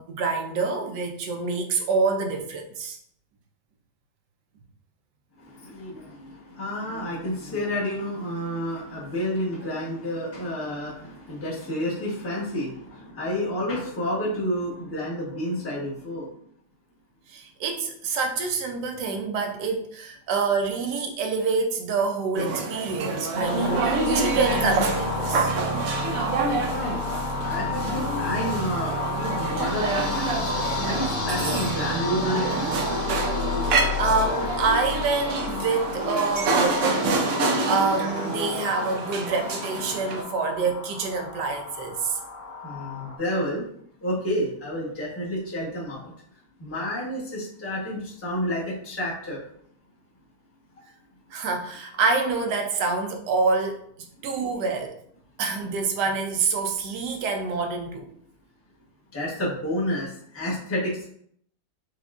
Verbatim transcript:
grinder, which uh, makes all the difference. Uh, I can say that you know uh, a built-in grinder uh, that's seriously fancy. I always forget to grind the beans right before. It's such a simple thing, but it uh, really elevates the whole experience. I mean, you should really consider this. I know. Mother, have you specially grinded lately? Um, I went with uh, Whirlpool. Um, they have a good reputation for their kitchen appliances. Hmm, Devil. Okay, I will definitely check them out. Mine is starting to sound like a tractor. I know that sounds all too well. This one is so sleek and modern too. That's the bonus. Aesthetics